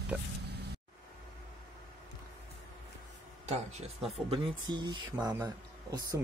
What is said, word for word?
Tak. Takže jsme v Obrnicích, máme osm